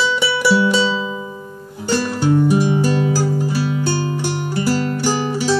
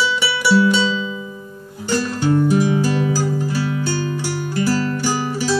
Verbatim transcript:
(no speech)